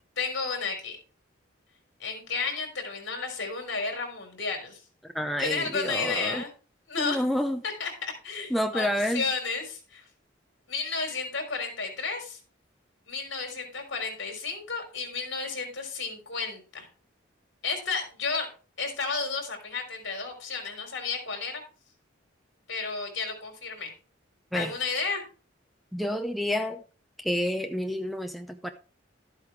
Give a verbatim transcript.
Tengo una aquí. ¿En qué año terminó la Segunda Guerra Mundial? ¿Tienes Ay, alguna Dios. idea? No. No, no, pero a ver. Opciones. mil novecientos cuarenta y tres, mil novecientos cuarenta y cinco y mil novecientos cincuenta. Esta, yo estaba dudosa, fíjate, entre dos opciones, no sabía cuál era, pero ya lo confirmé. Bueno, ¿Alguna idea? yo diría que mil novecientos cuarenta.